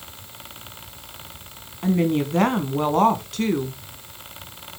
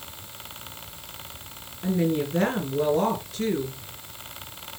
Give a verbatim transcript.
And many of them well off, too.